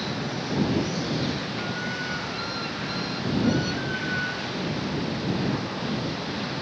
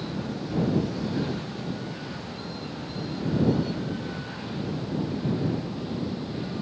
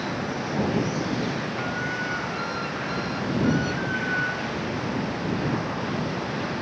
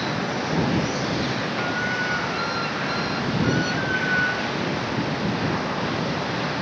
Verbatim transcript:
(no speech)